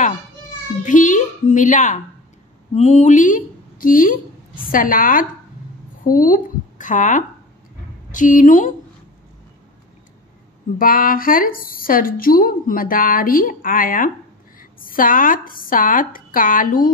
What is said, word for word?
भी मिला, मूली की सलाद खूब खा, चीनू बाहर सरजू मदारी आया, साथ साथ कालू